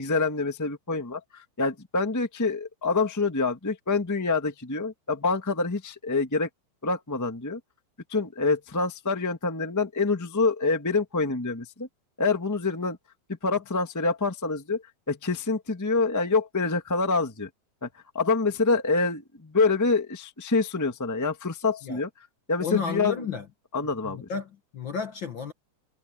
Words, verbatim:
Xerem'de mesela bir coin var. Yani ben diyor ki adam şunu diyor abi, diyor ki ben dünyadaki diyor ya bankalara hiç e, gerek bırakmadan diyor bütün e, transfer yöntemlerinden en ucuzu e, benim coin'im diyor mesela. Eğer bunun üzerinden bir para transferi yaparsanız diyor ya kesinti diyor ya yok denecek kadar az diyor. Yani adam mesela e, böyle bir ş- şey sunuyor sana. Yani fırsat Ya sunuyor. Ya mesela onu dünya anlıyorum da anladım abi. Murat, Muratçım onu